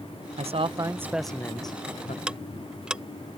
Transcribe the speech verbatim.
I saw fine specimens.